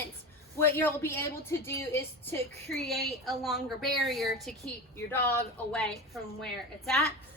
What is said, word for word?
What you'll be able to do is to create a longer barrier to keep your dog away from where it's at.